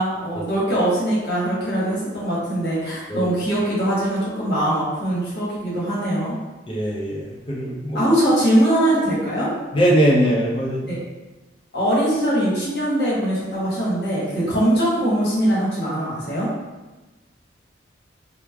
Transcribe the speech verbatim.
어, 놀 게 없으니까 그렇게라도 했었던 것 같은데 너무 네. 귀엽기도 하지만 조금 마음 아픈 추억이기도 하네요. 예, 예. 그리고 아, 뭐, 혹시 저 질문 하나 해도 될까요? 네네네. 뭐, 네. 어린 시절을 육십 년대에 보내셨다고 하셨는데 그 검정 고무신이라는 혹시 만화 아세요?